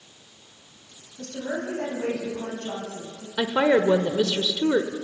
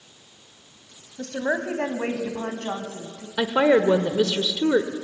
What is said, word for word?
Mister Murphy then waited upon Johnson. I fired one that Mister Stewart